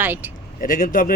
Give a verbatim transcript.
right, এটা কিন্তু আপনি